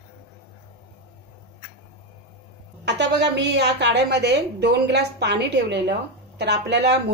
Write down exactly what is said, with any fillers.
आता बघा मी या काड्यामध्ये दोन ग्लास पाणी ठेवलेलं, तर आपल्याला